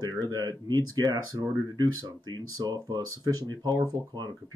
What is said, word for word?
there that needs gas in order to do something. So if a sufficiently powerful quantum computer